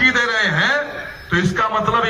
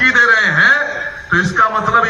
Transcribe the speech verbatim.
दे रहे हैं तो इसका मतलब